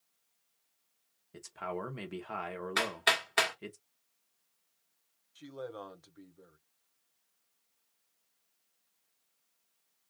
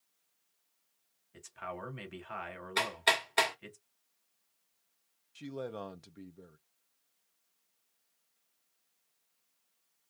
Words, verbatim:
Its power may be high or low. Its She led on to be very